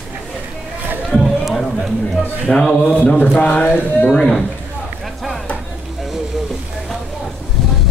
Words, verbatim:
Now up, number five, Brigham.